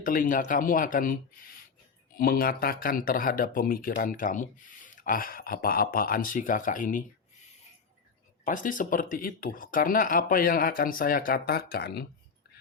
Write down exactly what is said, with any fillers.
telinga kamu akan mengatakan terhadap pemikiran kamu, ah apa-apaan sih kakak ini? Pasti seperti itu, karena apa yang akan saya katakan